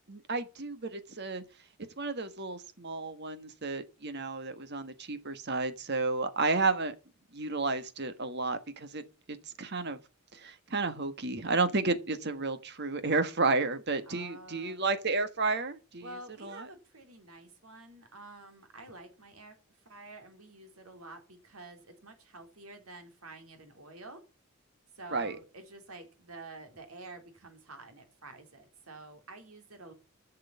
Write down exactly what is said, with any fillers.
I do, but it's a it's one of those little small ones that, you know, that was on the cheaper side, so I haven't utilized it a lot because it it's kind of kinda hokey. I don't think it it's a real true air fryer, but do you do you like the air fryer? Do you use Well, it a we have lot? a pretty nice one. Um, I like my air fryer and we use it a lot because it's much healthier than frying it in oil. Right. So it's just like the the air becomes hot and it fries it. So I use it a